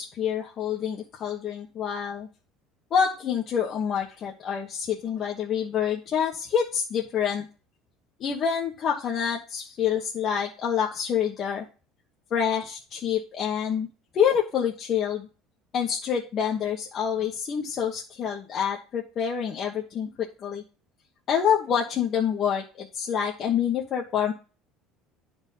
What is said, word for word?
spear holding a cold drink while walking through a market or sitting by the river just hits different. Even coconuts feels like a luxury there. Fresh, cheap, and beautifully chilled. And street vendors always seem so skilled at preparing everything quickly. I love watching them work. It's like a mini perform-